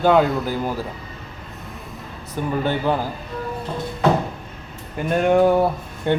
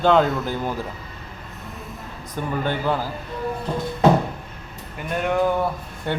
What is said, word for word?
താഴെയുള്ള ഈ മോതിരം സിമ്പിൾ ടൈപ്പാണ്. പിന്നെ ഒരു